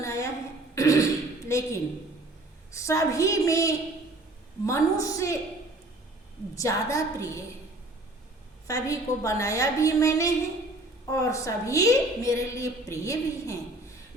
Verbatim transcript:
बनाया है, लेकिन सभी में मनुष्य ज़्यादा प्रिय है। सभी को बनाया भी मैंने है और सभी मेरे लिए प्रिय भी हैं।